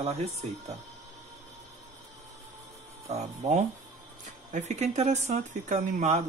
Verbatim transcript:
aquela receita. Tá bom? Aí fica interessante, fica animado.